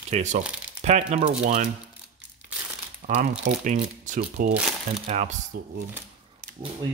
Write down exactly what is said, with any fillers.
Okay, so pack number one, I'm hoping to pull an absolutely